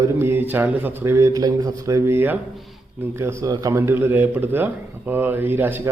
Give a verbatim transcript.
അവരും ഈ channel subscribe ചെയ്തിട്ടില്ലെങ്കിൽ സബ്സ്ക്രൈബ് ചെയ്യുക, നിങ്ങൾക്ക് കമൻറ്റുകൾ രേഖപ്പെടുത്തുക. അപ്പോൾ ഈ രാശിക്കാർ